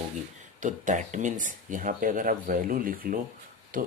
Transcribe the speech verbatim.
होगी। तो that means यहाँ पे अगर आप वैल्यू लिख लो तो